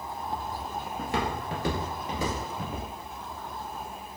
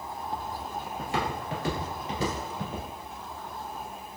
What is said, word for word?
(no speech)